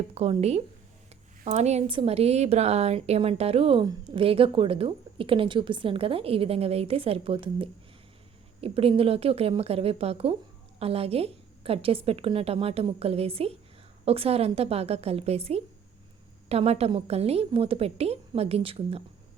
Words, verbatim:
వేపుకోండి. Onions మరీ బ్రా ఏమంటారు వేగకూడదు. ఇక్కడ నేను చూపిస్తున్నాను కదా, ఈ విధంగా వేగితే సరిపోతుంది. ఇప్పుడు ఇందులోకి ఒక రెమ్మ కరివేపాకు, అలాగే కట్ చేసి పెట్టుకున్న టమాటా ముక్కలు వేసి ఒకసారి అంతా బాగా కలిపేసి టమాటా ముక్కల్ని మూత పెట్టి మగ్గించుకుందాం.